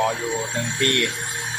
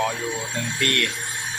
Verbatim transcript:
อยู่หนึ่งปี